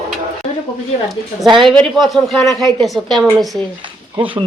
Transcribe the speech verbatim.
জামাই বাড়ি প্রথম খানা খাইতেছো, কেমন হয়েছে? খুব সুন্দর।